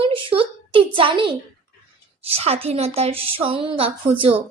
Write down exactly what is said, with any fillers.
সত্যি জানে স্বাধীনতার সংজ্ঞা খোঁজো।